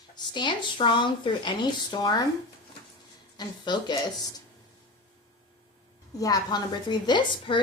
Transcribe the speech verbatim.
Stand strong through any storm and focused. Yeah, pile number three. This person